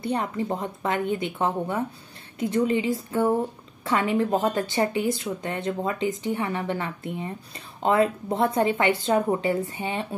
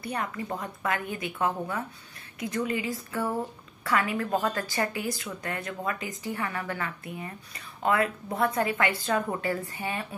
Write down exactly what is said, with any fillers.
आपने बहुत बार ये देखा होगा कि जो लेडीज को खाने में बहुत अच्छा टेस्ट होता है, जो बहुत टेस्टी खाना बनाती हैं और बहुत सारे फाइव स्टार होटल्स हैं